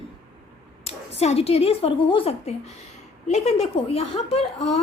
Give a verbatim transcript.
Sagittarius वर्गो हो सकते हैं। लेकिन देखो यहाँ पर